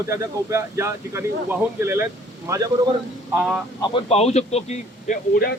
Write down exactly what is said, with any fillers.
त्या त्या कौप्या ज्या ठिकाणी वाहून गेलेल्या आहेत. माझ्याबरोबर आपण पाहू शकतो की हे ओढ्या